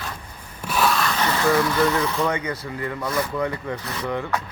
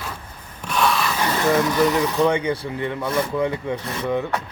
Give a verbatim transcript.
Muhtarımıza önce kolay gelsin diyelim. Allah kolaylık versin muhtarım.